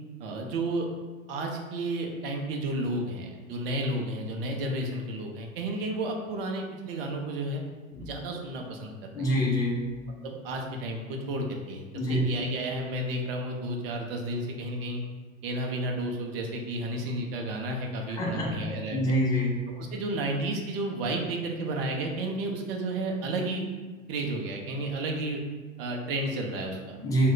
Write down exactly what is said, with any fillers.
अ, जो आज के टाइम के जो लोग हैं, जो नए लोग हैं, जो नए जनरेशन के लोग हैं, कहीं न कहीं वो अब पुराने पिछले गानों को जो है ज़्यादा सुनना पसंद कर रहे हैं। जी, जी। मतलब आज के टाइम को छोड़ कर के। जब से जी। एआई आया है मैं देख रहा हूँ दो, चार, दस दिन से कहीं न कहीं एना वीना डोसो जैसे कि हनी सिंह जी का गाना है काफ़ी बड़ा बढ़िया है, रैप है। जी, जी। तो उसे जो नाइंटीज़ की जो वाइब देकर के बनाया गया है, कहीं न कहीं उसका जो है अलग ही क्रेज़ हो गया है, कहीं न अलग ही अ, ट्रेंड चल रहा है उसका। जी।